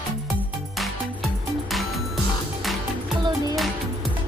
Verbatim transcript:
Hello dear.